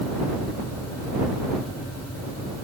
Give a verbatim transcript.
(no speech)